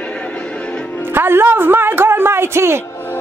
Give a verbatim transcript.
I love my God Almighty.